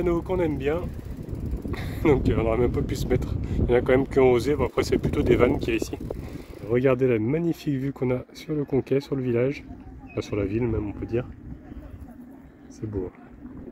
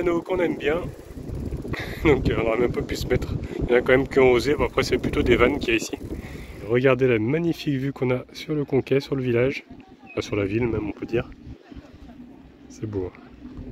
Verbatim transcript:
Nous qu'on aime bien, donc on n'aurait même pas pu se mettre. Il y en a quand même qui ont osé, bon, après c'est plutôt des vannes qu'il y a ici. Regardez la magnifique vue qu'on a sur le Conquet, sur le village, enfin, sur la ville même on peut dire. C'est beau.